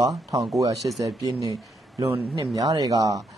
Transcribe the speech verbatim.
၁၉၈၀ပြည့်နှစ်လွန်နှစ်များတွေက